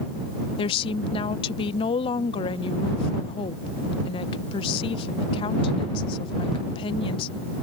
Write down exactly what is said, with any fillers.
There seemed now to be no longer any room for hope, and I could perceive in the countenances of my companions